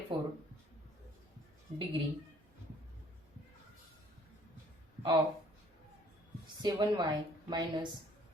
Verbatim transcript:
four degree of seven y minus